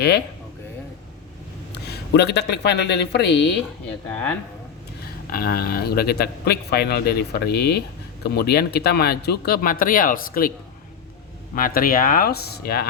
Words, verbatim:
Oke. Oke. Udah kita klik final delivery, ya kan? Nah, udah kita klik final delivery, kemudian kita maju ke materials, klik materials, ya.